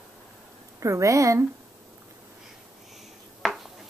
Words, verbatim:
Ruben.